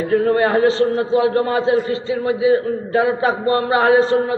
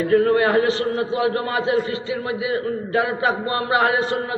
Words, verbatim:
এজন্য আহলে সুন্নাত ওয়াল জামাতের সৃষ্টির মধ্যে যারা থাকবো আমরা আহলে সুন্নাত